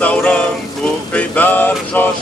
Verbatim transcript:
Orang ku kai beržo